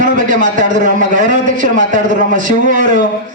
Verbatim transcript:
ಬಗ್ಗೆ ಮಾತಾಡಿದ್ರು, ನಮ್ಮ ಗೌರವಾಧ್ಯಕ್ಷರು ಮಾತಾಡಿದ್ರು, ನಮ್ಮ ಶಿವು ಅವರು